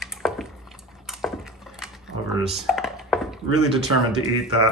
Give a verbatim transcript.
Oliver's really determined to eat that